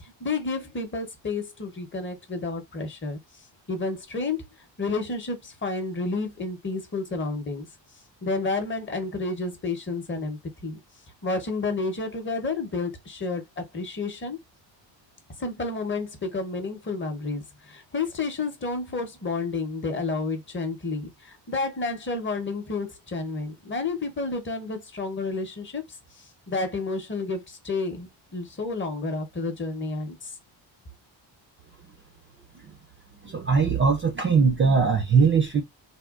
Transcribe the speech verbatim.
They give people space to reconnect without pressure. Even strained relationships find relief in peaceful surroundings. The environment encourages patience and empathy. Watching the nature together built shared appreciation. Simple moments become meaningful memories. Hill stations don't force bonding, they allow it gently. That natural bonding feels genuine. Many people return with stronger relationships. That emotional gift stay so longer after the journey ends. So I also think uh, hill